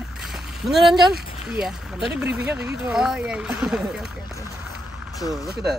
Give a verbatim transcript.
Beneran kan? Iya. Bener. Tadi briefingnya begitu. Oh iya iya. Oke oke oke. Tuh, look at that.